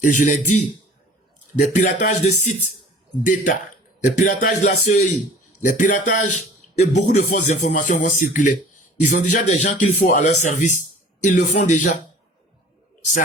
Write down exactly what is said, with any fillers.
et je l'ai dit, des piratages de sites d'État, les piratages de la C E I, les piratages et beaucoup de fausses informations vont circuler. Ils ont déjà des gens qu'il faut à leur service. Ils le font déjà.